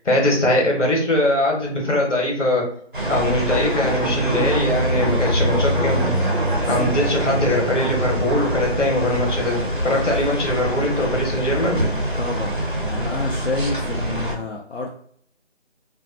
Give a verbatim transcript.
فهتستحق باريس. عدت بفرق ضعيفة أو مش ضعيفة يعني، مش اللي هي يعني ما كانتش ماتشات جامدة، ما نزلتش لحد غير فريق ليفربول وكانت دايما في الماتش ده. اتفرجت عليه ماتش ليفربول أنت وباريس سان جيرمان؟ طبعا. يعني انا شايف ان ارت